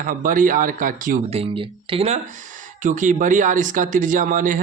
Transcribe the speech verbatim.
यहाँ बड़ी आर का क्यूब देंगे, ठीक ना, क्योंकि बड़ी आर इसका त्रिज्या माने है